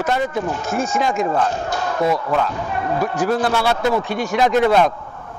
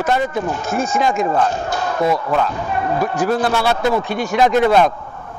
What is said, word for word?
打たれても気にしなければ、こうほら自分が曲がっても気にしなければ